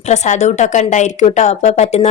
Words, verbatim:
പ്രസാദ് ഊട്ടൊക്കെ ഉണ്ടായിരിക്കും കേട്ടോ. അപ്പൊ പറ്റുന്ന